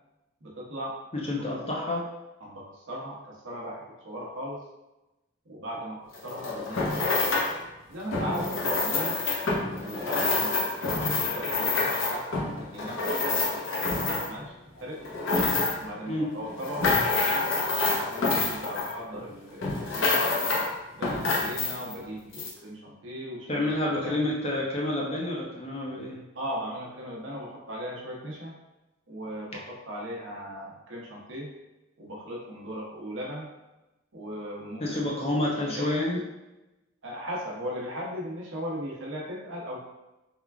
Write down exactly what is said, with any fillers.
بتطلع مش انت قطعها؟ عم بكسرها بكسرها بقى حتت صغيرة خالص، وبعد ما اكسرها زي ما انت عارف ماشي حرق بعدين بفوتها بحضر الكريمة وبجيب كريم شانتيه. بتعملها بكريمة كريمة لباني ولا بتعملها بايه؟ اه بعملها كريمة لباني وبحط عليها شوية نشا وبحط عليها كريم شانتيه وبخلطهم دول ولبن وممكن بس يبقى قوامها اتقل شوية يعني؟ حسب، هو اللي بيحدد النشا هو اللي بيخليها تتقل او